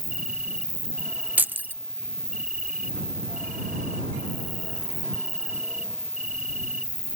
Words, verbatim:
(no speech)